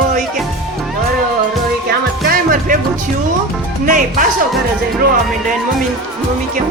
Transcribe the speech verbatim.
કે અરે રોઈ કે આમાં કાંઈ મારે ભેગું થયું નહીં, પાછો ઘરે જઈને રોવા માંડ્યો. મમ્મી મમ્મી કે